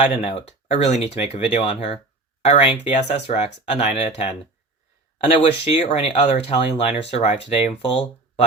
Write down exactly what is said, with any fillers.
Side note, I really need to make a video on her. I rank the S S Rex a nine out of ten, and I wish she or any other Italian liner survived today in full,